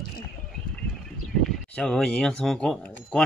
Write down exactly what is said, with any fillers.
小狗已经从光光。